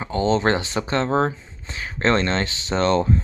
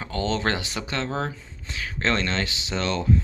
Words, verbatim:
all over the slipcover. Really nice. So